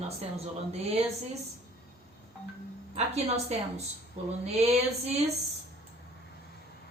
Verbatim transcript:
Nós temos holandeses. Aqui nós temos poloneses.